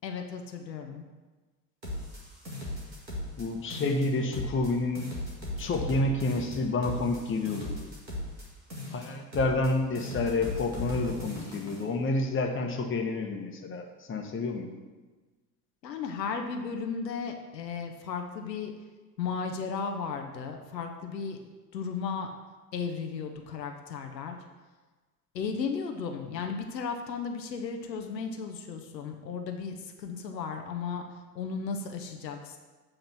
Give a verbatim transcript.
Evet, hatırlıyorum. Bu Shaggy ile Scooby'nin çok yemek yemesi bana komik geliyordu. Hareketlerden vesaire korkmaları da komik geliyordu. Onları izlerken çok eğleniyordum mesela. Sen seviyor muydun? Yani her bir bölümde e, farklı bir macera vardı. Farklı bir duruma evriliyordu karakterler. Eğleniyordum. Yani bir taraftan da bir şeyleri çözmeye çalışıyorsun. Orada bir sıkıntı var ama onu nasıl aşacaksın?